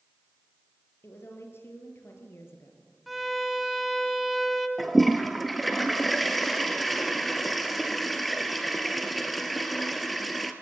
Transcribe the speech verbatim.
It was only two and twenty years ago.